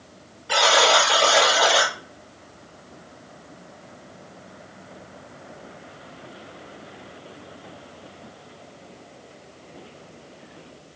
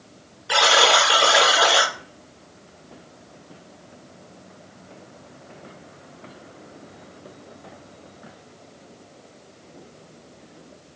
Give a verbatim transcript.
(no speech)